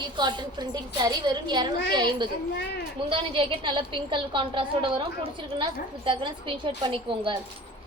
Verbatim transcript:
Cotton printing saree வெறும் இருநூற்று ஐம்பது. முந்தானி ஜாக்கெட் நல்ல பிங்க் கலர் கான்ட்ராஸ்டோட வரும். பிடிச்சிருக்குன்னா டக்குனு ஸ்கிரீன்ஷாட் பண்ணிக்கோங்க.